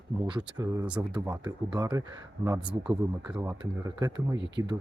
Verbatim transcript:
можуть завдавати удари над звуковими крилатими ракетами, які, до